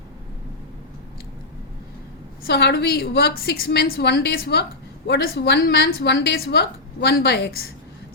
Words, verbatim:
So how do we work six men's one day's work? What is one man's one day's work? one by x.